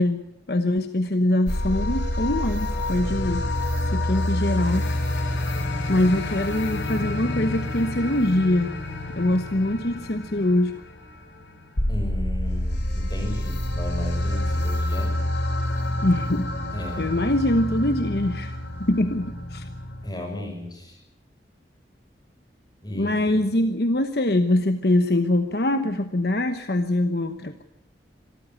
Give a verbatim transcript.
fazer uma especialização ou não, você pode ser clínico geral, mas eu quero fazer alguma coisa que tem cirurgia. Eu gosto muito de centro cirúrgico. Hum, entendi. Vai mais de cirurgia? É. Eu imagino todo dia. Realmente. E... Mas e, e você? Você pensa em voltar para a faculdade, fazer alguma outra coisa?